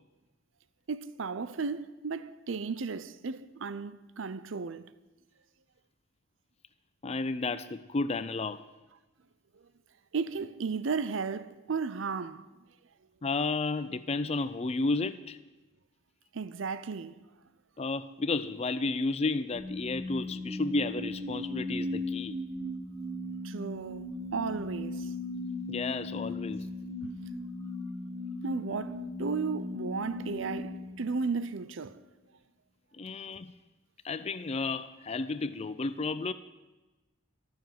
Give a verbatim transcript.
It's powerful but dangerous if uncontrolled. I think that's the good analog. It can either help or harm. Uh, depends on who use it. Exactly. Uh, because while we're using that A I tools, we should be have a responsibility is the key. True. Always. Yes, always. Now, what do you want A I to do in the future? Mm, I think uh, help with the global problem.